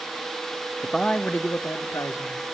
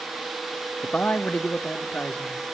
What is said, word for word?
If I were to give up advertising,